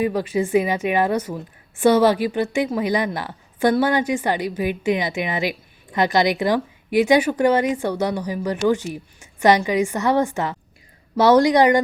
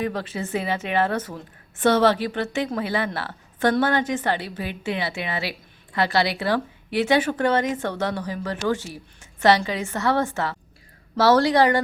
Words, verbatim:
बक्षीस देण्यात येणार असून सहभागी प्रत्येक महिलांना सन्मानाची साडी भेट देण्यात येणार आहे। हा कार्यक्रम येत्या शुक्रवारी चौदा नोव्हेंबर रोजी सायंकाळी सहा वाजता माऊली गार्डन